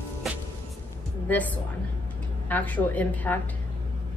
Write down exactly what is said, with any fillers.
this one, Actual Impact